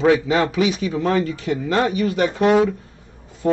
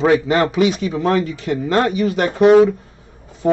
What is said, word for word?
break. Now, please keep in mind you cannot use that code for